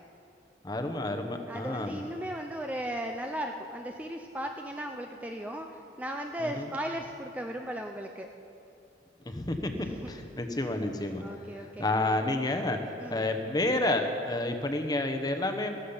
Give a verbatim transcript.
அருமை, அருமை. அது ஆ. வந்து இன்னுமே வந்து ஒரு நல்லா இருக்கும். அந்த சீரிஸ் பார்த்தீங்கன்னா உங்களுக்கு தெரியும். நான் வந்து ம்ஹ்ம். ஸ்பாய்லர்ஸ் குடுக்க விரும்பல உங்களுக்கு. நிச்சயமா, நிச்சயமா. Okay, okay. ஆ நீங்க அ ம். வேற அ இப்ப நீங்க இது எல்லாமே